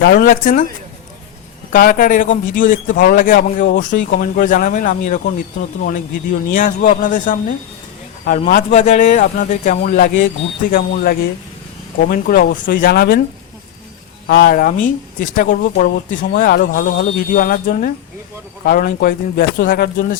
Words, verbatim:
দারুণ লাগছে না? কার কার এরকম ভিডিও দেখতে ভালো লাগে আমাকে অবশ্যই কমেন্ট করে জানাবেন। আমি এরকম নিত্য নতুন অনেক ভিডিও নিয়ে আসবো আপনাদের সামনে। আর মাছ বাজারে আপনাদের কেমন লাগে, ঘুরতে কেমন লাগে কমেন্ট করে অবশ্যই জানাবেন। আর আমি চেষ্টা করব পরবর্তী সময়ে আরও ভালো ভালো ভিডিও আনার জন্যে, কারণ আমি কয়েকদিন ব্যস্ত থাকার জন্য